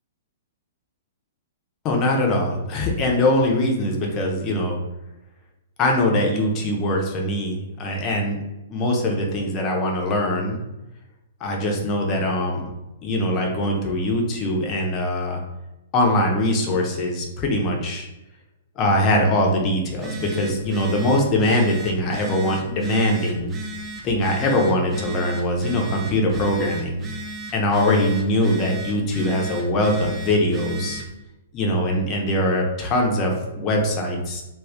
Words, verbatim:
No, not at all. And the only reason is because, you know, I know that YouTube works for me, uh, and most of the things that I wanna learn, I just know that, um, you know, like going through YouTube and, uh, online resources pretty much, uh, had all the details because, you know, the most demanded thing I ever want demanding thing I ever wanted to learn was, you know, computer programming. And I already knew that YouTube has a wealth of videos, you know, and, and there are tons of websites